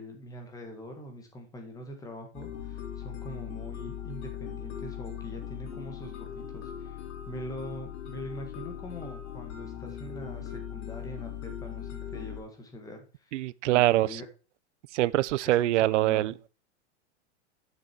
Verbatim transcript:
mi alrededor o mis compañeros de trabajo son como muy independientes o que ya tienen como sus grupitos. Me lo, me lo imagino como cuando estás en la secundaria, en la prepa, no sé si te llegó a suceder. Y Que claro, s- diga, siempre sucedía lo del,